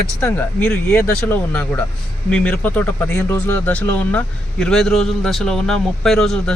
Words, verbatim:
ఖచ్చితంగా మీరు ఏ దశలో ఉన్నా కూడా, మీ మిరప తోట పదిహేను రోజుల దశలో ఉన్నా, ఇరవై ఐదు రోజుల దశలో ఉన్నా, ముప్పై రోజుల